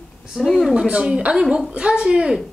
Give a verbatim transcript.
쓰레기 음, 그치. 아니 뭐 사실